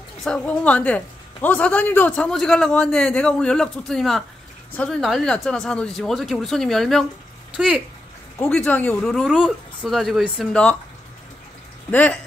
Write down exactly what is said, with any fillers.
사, 오면 안 돼. 어, 사장님도 산오지 가려고 왔네. 내가 오늘 연락 줬더니만 사장님 난리 났잖아. 산오지 지금 어저께 우리 손님 열 명 투입. 고기장이 우르르르 쏟아지고 있습니다. 네.